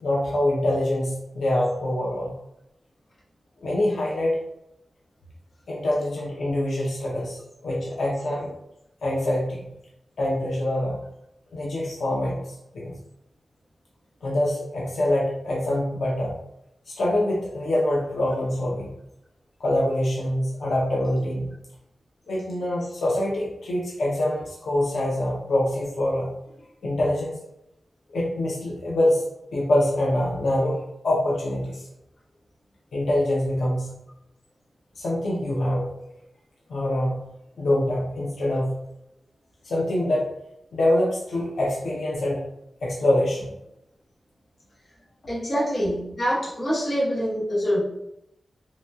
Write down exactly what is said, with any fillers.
not how intelligent they are overall. Many highlight intelligent individual struggles, which exam anxiety, time pressure, or rigid formats things. Others excel at exam but uh, struggle with real world problem solving, collaborations, adaptability. When uh, society treats exam scores as a proxy for uh, intelligence, it mislabels people's and uh, narrow opportunities. Intelligence becomes something you have or uh, don't have instead of something that develops through experience and exploration. Exactly. That mislabeling is a